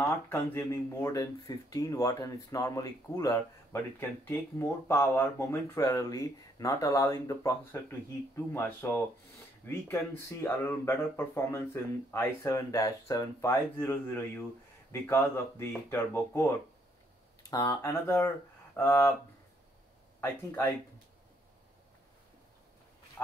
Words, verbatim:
not consuming more than fifteen watt, and it's normally cooler, but it can take more power momentarily, not allowing the processor to heat too much. So we can see a little better performance in i seven seven five hundred U because of the turbo core. Uh, another, uh, I think I